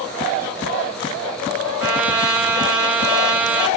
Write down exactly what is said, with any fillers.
(no speech)